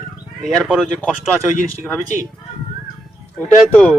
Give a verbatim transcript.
এরপরও যে কষ্ট আছে ওই জিনিসটা কি ভাবছি? ওটাই তো